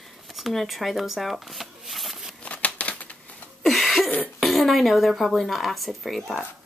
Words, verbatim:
So I'm going to try those out. And I know they're probably not acid free, but